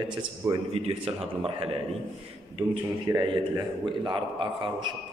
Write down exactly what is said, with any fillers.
تتبع الفيديو حتى لهذه المرحله هذه. دمتم في رعايه الله والى عرض اخر وشكرا.